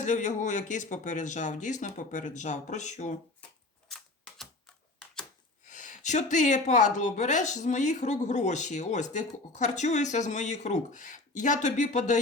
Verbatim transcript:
Його якийсь попереджав, дійсно попереджав. Про що? Що ти, падло, береш з моїх рук гроші? Ось, ти харчуєшся з моїх рук. Я тобі подаю.